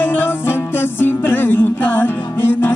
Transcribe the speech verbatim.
inocente sin preguntar.